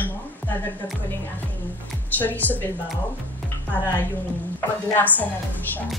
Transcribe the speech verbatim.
Ano, dadagdag ko lang aking chorizo Bilbao para yung maglasa na rin siya.